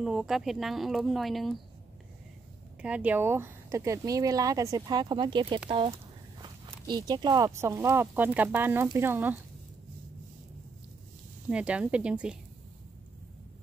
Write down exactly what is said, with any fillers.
หนูกับเห็ดนางล้มหน่อยนึงค่ะเดี๋ยวถ้าเกิดมีเวลากับเสื้อผ้าเขามาเก็บเห็ดต่ออีกแค่รอบสองรอบก่อนกลับบ้านเนาะพี่น้องเนาะเนี่ยจะมันเป็นยังสิ